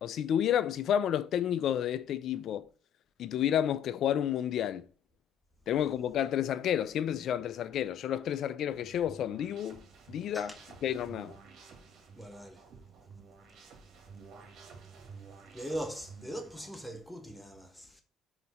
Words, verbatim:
O si tuviéramos, si fuéramos los técnicos de este equipo y tuviéramos que jugar un mundial, tenemos que convocar tres arqueros. Siempre se llevan tres arqueros. Yo los tres arqueros que llevo son Dibu, Dida y Keylor Navas. Bueno, dale. De dos. De dos pusimos al Cuti nada más.